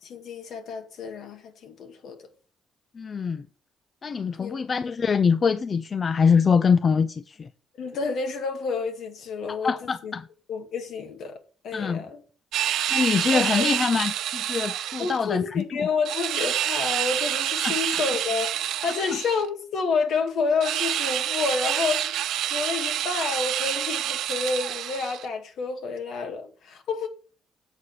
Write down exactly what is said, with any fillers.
亲近一下大自然，还挺不错的。嗯，那你们徒步一般就是你会自己去吗？还是说跟朋友一起去？嗯，肯定是跟朋友一起去了，我自己我不行的。哎嗯，呀，那你是很厉害吗？就是步道的难我不行，度。我特别菜，我可能是新手的。而且上次我跟朋友去徒步，然后徒了一半，我跟另一个朋友我们俩打车回来了。我不